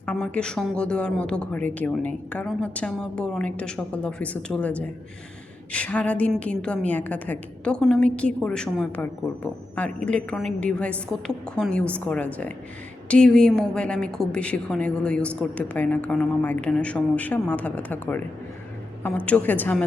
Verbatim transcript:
আমাকে সঙ্গ দেওয়ার মতো ঘরে কেউ নেই। কারণ হচ্ছে আমার বউ অনেকটা সকাল অফিসে চলে যায়, সারাদিন কিন্তু আমি একা থাকি। তখন আমি কি করে সময় পার করব? আর ইলেকট্রনিক ডিভাইস কতক্ষণ ইউজ করা যায়? টিভি, মোবাইল আমি খুব বেশিক্ষণ এগুলো ইউজ করতে পারি না, কারণ আমার মাইগ্রেনের সমস্যা, মাথা ব্যথা করে, আমার চোখে ঝামেলা